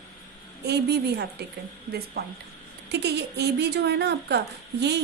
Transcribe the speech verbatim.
A B we have taken this point, ठीक है। ये ए बी जो है ना आपका, ये